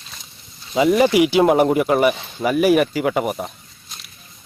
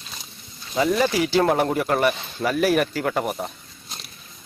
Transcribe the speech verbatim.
നല്ല തീറ്റയും വെള്ളം കൂടിയൊക്കെ ഉള്ള നല്ല ഇനത്തിൽപ്പെട്ട പോത്താ.